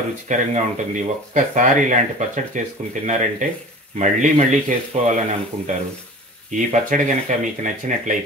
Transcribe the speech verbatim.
రుచికరంగా ఉంటుంది. ఒక్కసారి ఇలాంటి పచ్చడి చేసుకుని తిన్నారంటే మళ్ళీ మళ్ళీ చేసుకోవాలని అనుకుంటారు. ఈ పచ్చడి కనుక మీకు నచ్చినట్లయితే